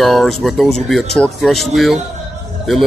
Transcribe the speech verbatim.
But those will be a torque thrust wheel.